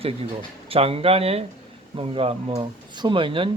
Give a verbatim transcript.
적이고 장간에 뭔가 뭐 숨어있는